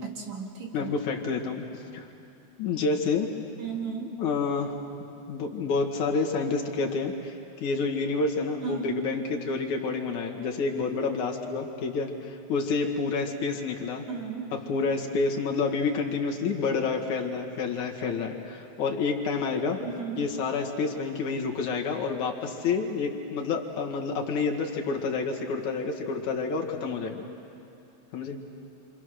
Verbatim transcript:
अच्छा, ठीक मैं है। आपको फैक्ट देता हूँ। जैसे हुँ, हुँ। अ, ब- बहुत सारे साइंटिस्ट कहते हैं कि ये जो यूनिवर्स है ना वो हाँ। बिग बैंग की थ्योरी के अकॉर्डिंग बना है। जैसे एक बहुत बड़ा ब्लास्ट हुआ, ठीक है, उससे ये पूरा स्पेस निकला। हाँ। अब पूरा स्पेस मतलब अभी भी कंटिन्यूअसली बढ़ रहा है, फैल रहा है, फैल रहा है, फैल रहा है। और एक टाइम आएगा हुँ, कि ये हुँ। सारा स्पेस वहीं की वहीं रुक जाएगा और वापस से एक मतलब अ, मतलब अपने ही अंदर सिकुड़ता जाएगा, सिकुड़ता जाएगा, सिकुड़ता जाएगा और खत्म हो जाएगा। समझे?